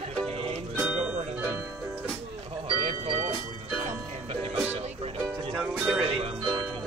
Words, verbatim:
Just tell me when you're ready.